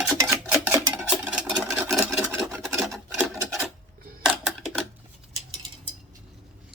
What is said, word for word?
(no speech)